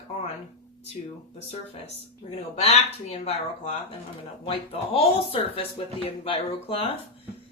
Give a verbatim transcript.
on to the surface. We're going to go back to the EnviroCloth, and I'm going to wipe the whole surface with the EnviroCloth.